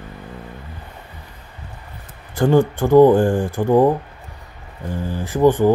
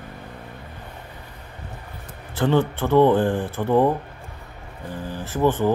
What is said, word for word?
저는 저도 예, 저도 예, 십오 수